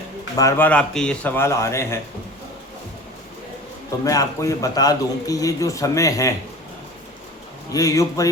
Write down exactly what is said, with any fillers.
बार बार आपके ये सवाल आ रहे हैं, तो मैं आपको ये बता दूं कि ये जो समय है ये युग